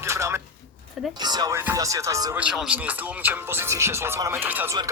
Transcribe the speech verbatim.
Tabii.